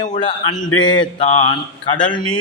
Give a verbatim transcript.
உள்ள அன்றே தான் கடல் நீர்